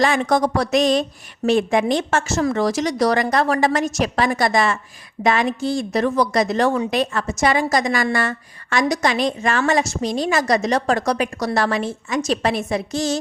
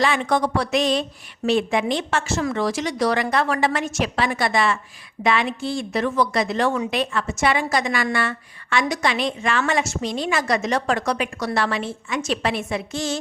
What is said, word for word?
అలా అనుకోకపోతే మీ ఇద్దరిని పక్షం రోజులు దూరంగా ఉండమని చెప్పాను కదా, దానికి ఇద్దరు ఒక గదిలో ఉంటే అపచారం కదా నాన్న, అందుకని రామలక్ష్మిని నా గదిలో పడుకోబెట్టుకుందామని అని చెప్పనేసరికి